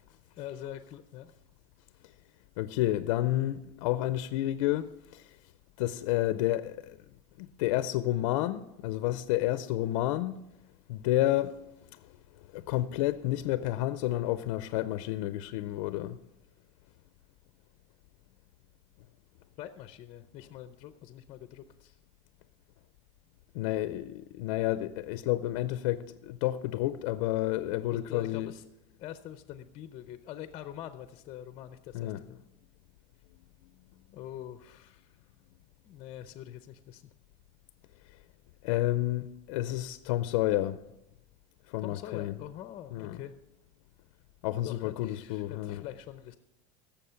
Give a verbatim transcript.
Ja, sehr klar. Ja. Okay, dann auch eine schwierige. Das, äh, der, der erste Roman, also was ist der erste Roman, der komplett nicht mehr per Hand, sondern auf einer Schreibmaschine geschrieben wurde? Schreibmaschine, nicht mal gedruckt, also nicht mal gedruckt. Nee, naja, ich glaube im Endeffekt doch gedruckt, aber er wurde und, quasi... Ich glaube, das erste müsste dann die Bibel geben. Also, ah, Roman, du meintest der Roman, nicht das erste. Ja. Oh, nee, das würde ich jetzt nicht wissen. Ähm, es ist Tom Sawyer von Mark Twain. Aha, ja. Okay. Auch ein doch, super gutes Buch. Hätte ich ja. vielleicht schon wissen.